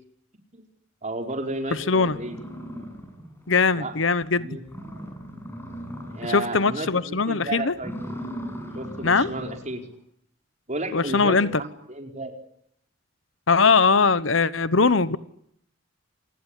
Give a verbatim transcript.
او برضه يونايتد برشلونة. مدريد. جامد جامد جدا. شفت ماتش عامة برشلونة الأخير امبارح ده؟ فايت شفت نعم. برشلونة الأخير. بقول لك برشلونة امبارح والإنتر. امبارح اه اه آه، برونو